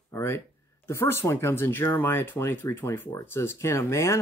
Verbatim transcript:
All right. The first one comes in Jeremiah twenty-three twenty-four. It says, can a man